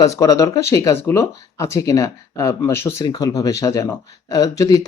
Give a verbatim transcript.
কাজ করা দরকার সেই কাজগুলো আছে কিনা সুশৃঙ্খলভাবে সাজানো। যদি